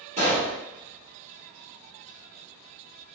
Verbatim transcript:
(no speech)